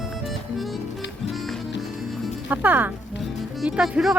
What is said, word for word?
아빠, 이따 들어가.